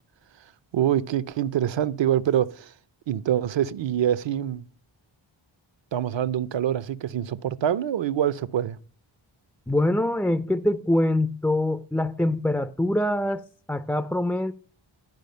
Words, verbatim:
Uy, qué, qué interesante igual, pero entonces, ¿y así estamos hablando de un calor así que es insoportable o igual se puede? Bueno, eh, ¿qué te cuento? Las temperaturas acá promedio